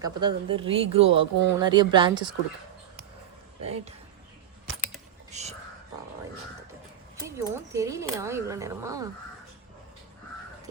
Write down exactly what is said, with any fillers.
அப்போ தான் அது வந்து ரீக்ரோ ஆகும், நிறைய பிரான்ச்சஸ் கொடுக்கும். ரைட், ஐயோ தெரியலையா இவ்வளோ நேரமா?